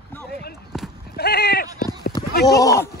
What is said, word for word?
Oh!